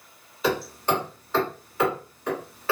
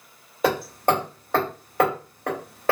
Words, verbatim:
(no speech)